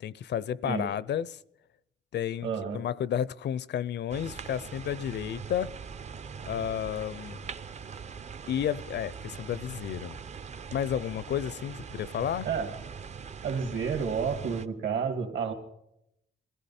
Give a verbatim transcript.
Tem que fazer Sim. paradas, tem que tomar Aham. cuidado com os caminhões, ficar sempre à direita. E a, é, questão da viseira. Mais alguma coisa assim que você poderia falar? É, a viseira, o óculos, no caso, a